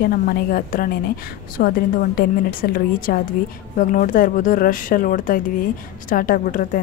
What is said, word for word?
ನಮ್ಮ ಮನೆಗೆ ಹತ್ರನೇ. ಸೊ ಅದರಿಂದ ಒಂದು ಟೆನ್ ಮಿನಿಟ್ಸಲ್ಲಿ ರೀಚ್ ಆದ್ವಿ. ಇವಾಗ ನೋಡ್ತಾ ಇರ್ಬೋದು ರಶಲ್ಲಿ ಓಡ್ತಾ ಇದ್ವಿ, ಸ್ಟಾರ್ಟ್ ಆಗಿಬಿಟ್ಟಿರುತ್ತೆ